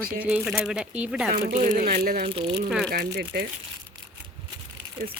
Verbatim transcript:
ഇവിടെ ഇവിടെ ഇവിടെ നല്ലതാണെന്ന് തോന്നുന്നു കണ്ടിട്ട്.